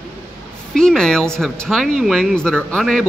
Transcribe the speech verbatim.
Females have tiny wings that are unable